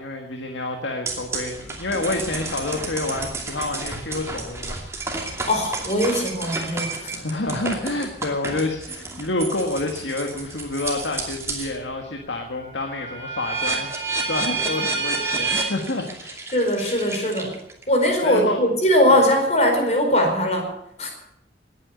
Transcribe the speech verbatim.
因为毕竟要戴头盔。因为我以前小时候特别玩喜欢玩那个 Q Q 手。哦，我也喜欢玩那个。对，我就一路供我的企鹅读书，读到大学毕业，然后去打工当那个什么法官，赚很多很多钱。是的，是的，是的。我那时候我我记得我好像后来就没有管它了。